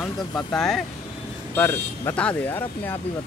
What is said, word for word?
हम तो बताए पर बता दे यार, अपने आप ही बता।